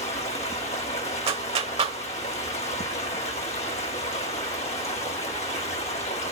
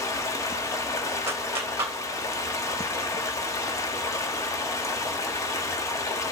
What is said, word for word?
(no speech)